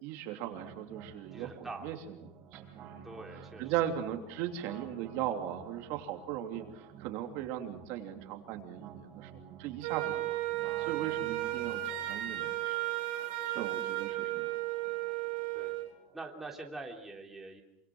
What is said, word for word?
医学上来说就是一个毁灭性的东西。对，确实。人家可能之前用的药啊，或者说好不容易可能会让你再延长半年、一年的寿命，这一下子就没了，所以为什么一定要请专业的人士？是，我觉得是这样。对，那那现在也也